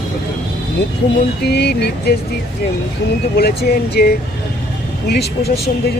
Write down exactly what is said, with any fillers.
মুখ্যমন্ত্রী নির্দেশ দিচ্ছে, মুখ্যমন্ত্রী বলেছেন যে পুলিশ প্রশাসন থেকে